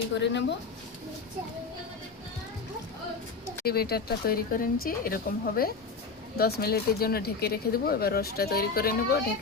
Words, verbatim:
করে নেব। ব্যাটারটা তৈরি করে নিচ্ছি, এরকম হবে। দশ মিনিটের জন্য ঢেকে রেখে দেবো। এবার রসটা তৈরি করে নেব।